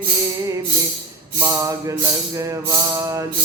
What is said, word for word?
में माग लगवा लूं।